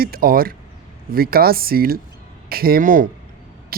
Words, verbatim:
और विकासशील खेमों